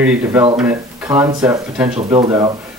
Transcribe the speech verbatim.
Community development concept potential build out